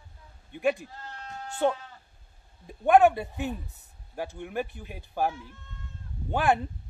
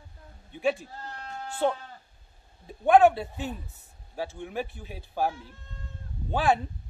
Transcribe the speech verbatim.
You get it? So, one of the things that will make you hate farming, one,